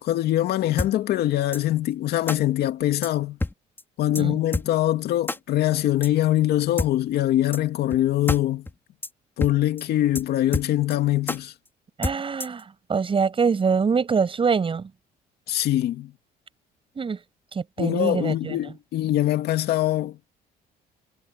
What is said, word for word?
cuando yo iba manejando, pero ya sentí, o sea, me sentía pesado. Cuando de un Mm. momento a otro reaccioné y abrí los ojos y había recorrido, ponle que por ahí ochenta metros. ¡Ah! O sea que fue un microsueño. Sí, Mm, qué uno, peligro, Jonah. y ya me ha pasado,